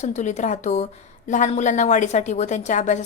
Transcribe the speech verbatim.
संतुलित राहतो. लहान मुलांना वाढीसाठी व त्यांच्या अभ्यासासाठी